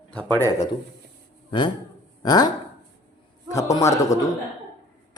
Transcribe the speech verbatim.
थप्पड आहे का तू? हां हां थप्पा मारतो का तू?